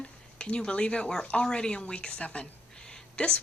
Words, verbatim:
Can you believe it? We're already in week seven. This